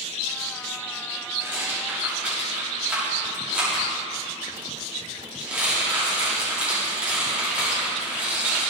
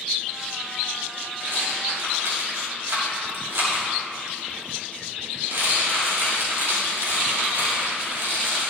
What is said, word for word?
(no speech)